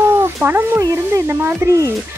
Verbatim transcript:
பணமும் இருந்து இந்த மாதிரி